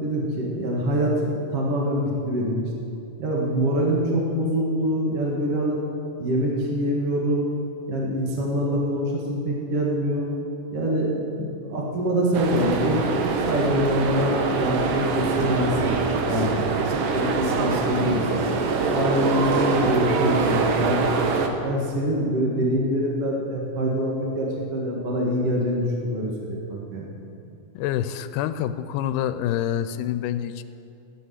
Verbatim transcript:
Dedim ki yani hayat tamamen bitti benim için. Yani moralim çok bozuldu. Yani böyle hani yemek yiyemiyorum. Yani insanlarla konuşasım pek gelmiyor. Yani aklıma da sen geldin. Sadece bana yardım etsin. Yani tavsiye ediyorum. Ailemizin yani senin böyle deneyimlerinden e, faydalanmak gerçekten yani bana iyi geleceğini düşünüyorum. Öyle söyleyeyim kanka yani. Evet kanka, bu konuda e, senin bence hiç